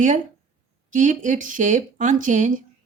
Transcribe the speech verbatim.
keep its shape unchanged